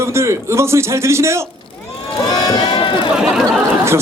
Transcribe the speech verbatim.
여러분들 음악 소리 잘 들리시나요?